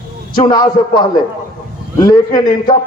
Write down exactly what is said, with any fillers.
चुनाव से पहले, लेकिन इनका